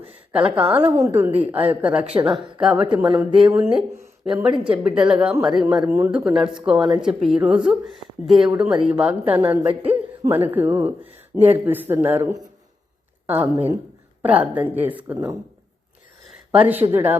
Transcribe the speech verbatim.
కలకాలం ఉంటుంది ఆ యొక్క రక్షణ. కాబట్టి మనం దేవుణ్ణి వెంబడించే బిడ్డలుగా మరి మరి ముందుకు నడుచుకోవాలని చెప్పి ఈరోజు దేవుడు మరి ఈ వాగ్దానాన్ని బట్టి మనకు నేర్పిస్తున్నారు. ఆమేన్. ప్రార్థన చేసుకుందాం. పరిశుద్ధుడా